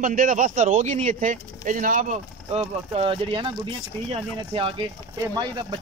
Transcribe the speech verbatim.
ਬੰਦੇ ਦਾ ਵਸਤਾ ਰੋਗ ਹੀ ਨਹੀਂ ਇੱਥੇ। ਇਹ ਜਨਾਬ ਜਿਹੜੀ ਹੈ ਨਾ ਗੁੱਡੀਆਂ ਕਟੀ ਜਾਂਦੀਆਂ ਨੇ ਇੱਥੇ ਆ ਕੇ। ਇਹ ਮਾਈ ਦਾ